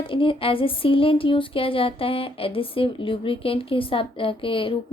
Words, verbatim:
इन्हें as a sealant use किया जाता है, एडिसिव लुब्रिकेंट के हिसाब के रूप